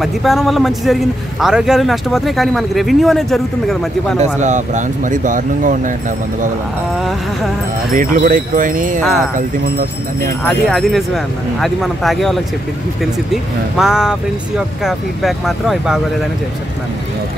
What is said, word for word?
మద్యపానం వల్ల మంచి జరిగింది, ఆరోగ్యాలు నష్టపోతున్నాయి, కానీ మనకి రెవెన్యూ అనేది జరుగుతుంది కదా మద్యపానం వల్ల. బ్రాండ్స్ మరీ దారుణంగా ఉన్నాయంట మందుబాబులు, రేట్లు కూడా ఎక్కువైనాయి, కల్తీ ముందు వస్తుంది. అది అది నిజమే అన్న, అది మనం తాగే వాళ్ళకి చెప్పి తెలిసిద్ది. మా ఫ్రెండ్స్ యొక్క ఫీడ్బ్యాక్ మాత్రం అవి బాగోలేదని చెప్పి చెప్తున్నాను.